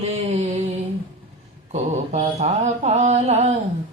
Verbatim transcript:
కోపతాపాల